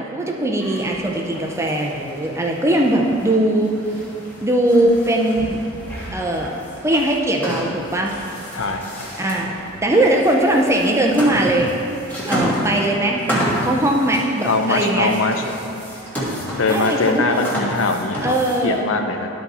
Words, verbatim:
ก็จะคุยดีๆอาชวนไปกินกาแฟหรืออะไรก็ยังแบบดูดูเป็นเอ่อก็ยังให้เกียรติเราถูกปะใช่อ่าแต่ถ้าเกิดคนฝรั่งเศสนี่เดินเข้ามาเลยเออไปเลยไหมเข้าห้องไหมแบบอะไรเงี้ยเดินมาเจอหน้าแล้วทำข่าวนี้เกลียดมากเลยนะ